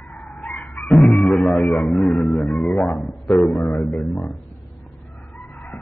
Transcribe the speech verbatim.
เวลาอย่างนี้มันอย่างว่างเติมอะไรได้มาก